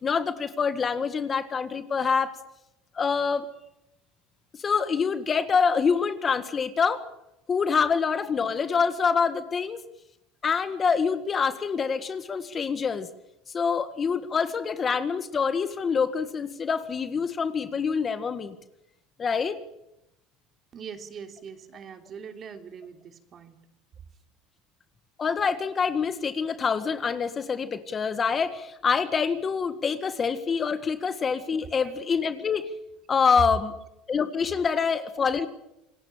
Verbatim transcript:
not the preferred language in that country perhaps. uh, so you'd get a human translator who would have a lot of knowledge also about the things, and uh, you'd be asking directions from strangers. So you'd also get random stories from locals instead of reviews from people you'll never meet, right? Yes, yes, yes. I absolutely agree with this point. Although I think I'd miss taking a thousand unnecessary pictures. I i tend to take a selfie or click a selfie every in every um, location that I fall in.